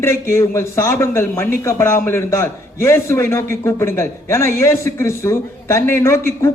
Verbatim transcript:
இன்றைக்கு உங்கள் சாபங்கள் மன்னிக்கப்படாமல் இருந்தால் இயேசுவை நோக்கி கூப்பிடுங்கள். ஏன்னா இயேசு கிறிஸ்து தன்னை நோக்கி